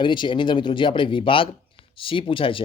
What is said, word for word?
આવી રહી છે એની અંદર મિત્રો જે આપણે વિભાગ સી પૂછાય છે